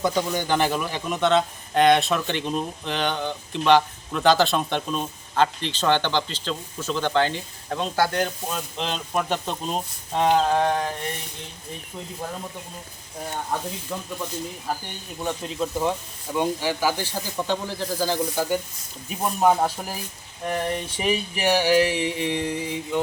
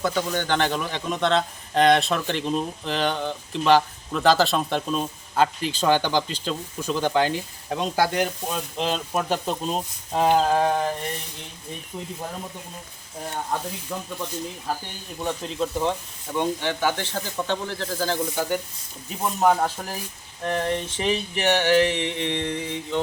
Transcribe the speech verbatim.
কথা বলে জানা গেল এখনও তারা সরকারি কোনো কিংবা কোনো দাতা সংস্থার কোনো আর্থিক সহায়তা বা পৃষ্ঠপোষকতা পায়নি এবং তাদের পর্যাপ্ত কোনো এই তৈরি করার মতো কোনো আধুনিক যন্ত্রপাতি নেই, হাতেই এগুলো তৈরি করতে হয় এবং তাদের সাথে কথা বলে যেটা জানা গেলো তাদের জীবনমান আসলেই সেই যে